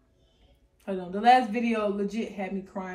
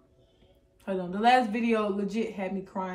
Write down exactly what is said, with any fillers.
Hold on. The last video legit had me crying.